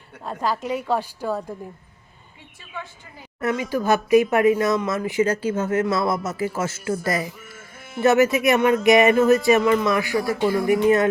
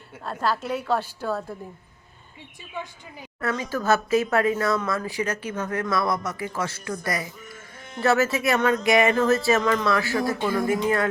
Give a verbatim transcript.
আর থাকলেই কষ্ট অতদিন, কিছু কষ্ট নেই। আমি তো ভাবতেই পারি না মানুষেরা কিভাবে মা বাবাকে কষ্ট দেয়। যবে থেকে আমার জ্ঞান হয়েছে আমার মার সাথে কোনোদিনই আর